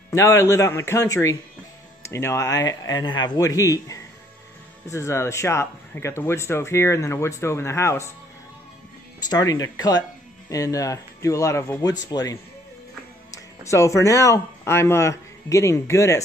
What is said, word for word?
now that I live out in the country, you know, I and I have wood heat. This is uh, the shop. I got the wood stove here and then a wood stove in the house. Starting to cut and uh, do a lot of uh, wood splitting. So for now, I'm uh, getting good at